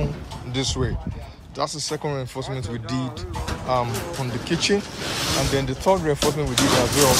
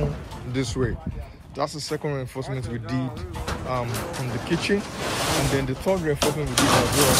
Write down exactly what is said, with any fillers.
this way. That's the second reinforcement we did um, from the kitchen, and then the third reinforcement we did as well